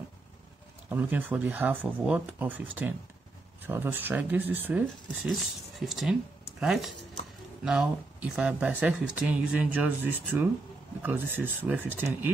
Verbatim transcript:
I'm looking for the half of what? Of fifteen. So I'll just strike this this way. This is fifteen, right? Now if I bisect fifteen using just these two, because this is where fifteen is.